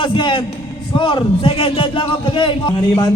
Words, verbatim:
Basket, score, second deadlock of the game.